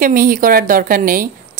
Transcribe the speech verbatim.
মিহি করার দরকার নেই।